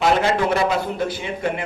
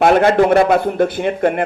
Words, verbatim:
तालघाट डोंगरापासून दक्षिणेत कन्या